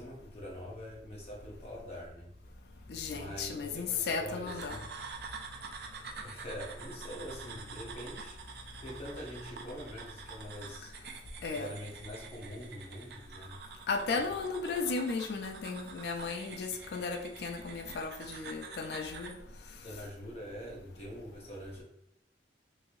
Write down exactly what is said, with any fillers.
Uma cultura nova é começar pelo paladar, né? Gente, mas, mas inseto não dá. É, não sei, assim, de repente, tem tanta gente boa, né? Que é uma das é. alimento mais comum do mundo, né? Até no, no Brasil mesmo, né? Tem, minha mãe disse que quando era pequena comia farofa de tanajura. Tanajura, é, tem um restaurante